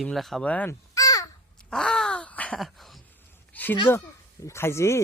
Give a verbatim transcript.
ডিমলা খাবেন? সিদ্ধ খাইছি।